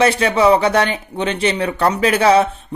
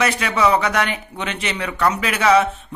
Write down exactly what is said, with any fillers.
by step ఒకదాని గురించి మీరు కంప్లీట్గా